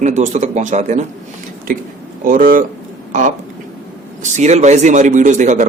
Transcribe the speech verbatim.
अपने दोस्तों तक पहुंचा देना, ठीक। और आप सीरियल वाइज ही हमारी वीडियोस देखा कर